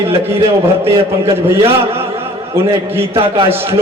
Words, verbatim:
लकीरें उभरती हैं पंकज भैया, उन्हें गीता का श्लोक